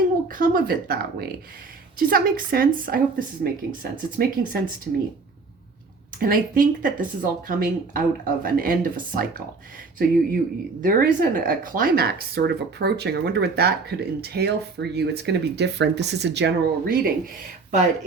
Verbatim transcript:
will come of it that way. Does that make sense? I hope this is making sense. It's making sense to me. And I think that this is all coming out of an end of a cycle. So you, you, you there is an, a climax sort of approaching. I wonder what that could entail for you. It's going to be different. This is a general reading, but